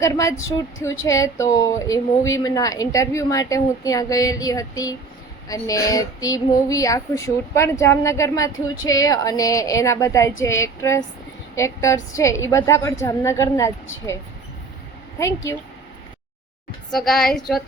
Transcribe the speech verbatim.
ઘરમાં જ શૂટ થયું છે, તો એ મૂવીના ઇન્ટરવ્યૂ માટે હું ત્યાં ગયેલી હતી અને તે મૂવી આખું શૂટ પણ જામનગરમાં થયું છે અને એના બધા જે એક્ટ્રેસ એક્ટર્સ છે એ બધા પણ જામનગરના જ છે. Thank you. સો ગાઈઝ, જો